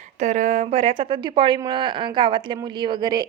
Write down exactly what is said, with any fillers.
तर बऱ्याच आता दीपावळीमुळं गावातल्या मुली वगैरे